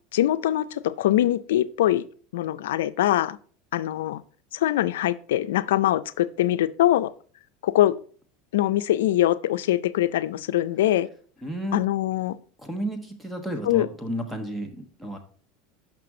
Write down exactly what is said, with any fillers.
地元のちょっとコミュニティっぽいものがあれば、あの、そういうのに入って仲間を作ってみると、ここのお店いいよって教えてくれたりもするんで、うーあん、の、コミュニティって例えばそういうどどんな感じのが